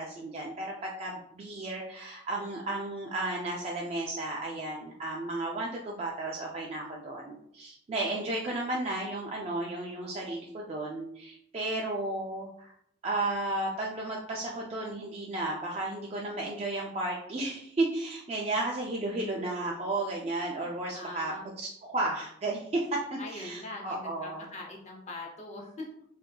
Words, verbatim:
asin diyan. Pero pagka beer, ang ang, ah, nasa lamesa ayan, um, mga one to two bottles okey na ako do'n. Na-e-enjoy ko naman na yung ano, yung yung sarili ko do'n. Pero, ah, 'pag lumagpas ako do'n hindi na, baka hindi ko na ma-enjoy ang party, ganyan. Kasi hilo-hilo na ako ganyan or worse baka Ah. mag-spa ka, ganyan. Ayun lang, eh, Oo. nagpapakain ng pato.